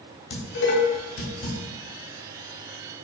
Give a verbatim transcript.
(no speech)